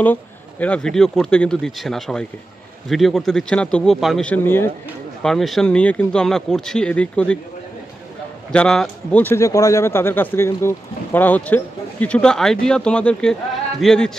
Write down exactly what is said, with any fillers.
হলো এরা ভিডিও করতে কিন্তু দিচ্ছে না, সবাইকে ভিডিও করতে দিচ্ছে না, তবুও পারমিশন নিয়ে পারমিশন নিয়ে কিন্তু আমরা করছি। এদিক ওদিক যারা বলছে যে করা যাবে তাদের কাছ থেকে কিন্তু করা হচ্ছে। কিছুটা আইডিয়া তোমাদেরকে দিয়ে দিচ্ছি।